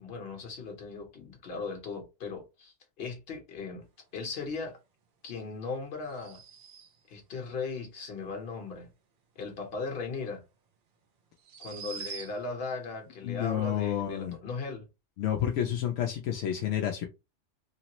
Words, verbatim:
bueno, no sé si lo he tenido cl- claro del todo, pero este, eh, él sería quien nombra este rey, se me va el nombre, el papá de Rhaenyra, cuando le da la daga, que le habla de, de la- No, no es él. no, porque esos son casi que seis generaciones.